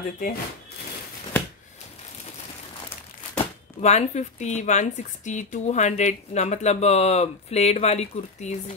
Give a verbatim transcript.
देते हैं। One fifty, one sixty, two hundred ना मतलब फ्लेड वाली कुर्तीज